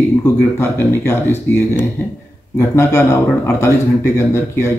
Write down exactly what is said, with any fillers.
इनको गिरफ्तार करने के आदेश दिए गए हैं। घटना का अनावरण अड़तालीस घंटे के अंदर किया